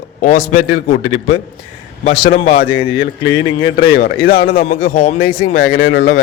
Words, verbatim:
Hospital കൂട്ടിരിപ്പ്, ഭക്ഷണം പാചകം ചെയ്യൽ, ക്ലീനിങ്, ഡ്രൈവർ. ഇതാണ് നമുക്ക് ഹോം നേഴ്സിംഗ് മേഖലയിലുള്ള